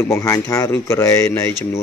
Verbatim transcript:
บางหันท่ารื้อกระไรในจำนวน